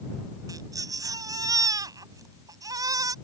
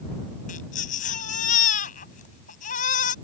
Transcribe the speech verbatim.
(no speech)